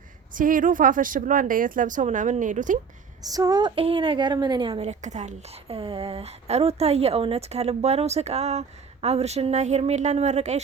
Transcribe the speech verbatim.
ሲሄዱ ፋፈሽ ብሎ አንድ አይነት ለብሰው ምናምን ሄዱትኝ። ሶ ይሄ ነገር ምንን ያመለክታል? ሩታ የእውነት ከልቧ ነው ስቃ አብርሽና ሄርሜላን መረቃ